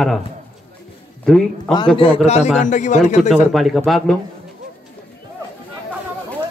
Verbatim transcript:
दुई अङ्कको अग्रतामा गलकुट नगरपालिका बागलुङ